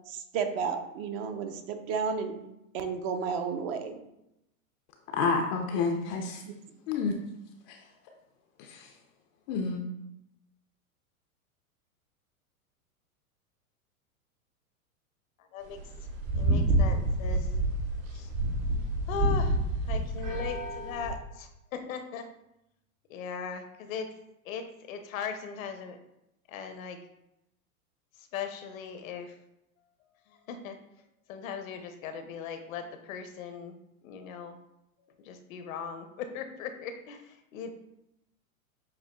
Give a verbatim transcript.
step out. You know, I'm going to step down and, and go my own way. Ah, okay. I see. Hmm. Hmm. That makes it makes sense. Sis. Oh, I can relate to that. Yeah, because it's it's it's hard sometimes, when, and like especially if sometimes you just got to be like, let the person, you know, just be wrong. Whatever. You